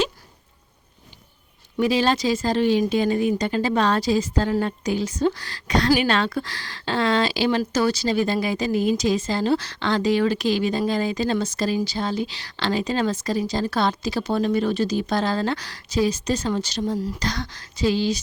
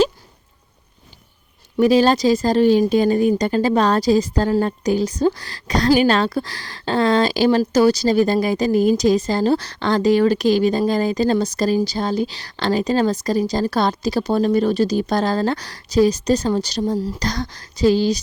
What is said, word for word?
మీరు ఎలా చేశారు ఏంటి అనేది ఇంతకంటే బాగా చేస్తారని నాకు తెలుసు, కానీ నాకు ఏమన్నా తోచిన విధంగా అయితే నేను చేశాను. ఆ దేవుడికి ఏ విధంగానైతే నమస్కరించాలి అని అయితే నమస్కరించాను. కార్తీక పౌర్ణమి రోజు దీపారాధన చేస్తే సంవత్సరం అంతా చేయి